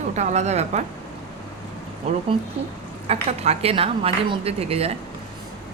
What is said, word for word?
ওটা আলাদা ব্যাপার, ওরকম খুব একটা থাকে না, মাঝে মধ্যে থেকে যায়।